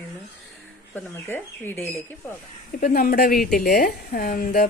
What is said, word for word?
അപ്പോൾ നമുക്ക് വീഡിയോയിലേക്ക് പോകാം. ഇപ്പം നമ്മുടെ വീട്ടിൽ എന്താ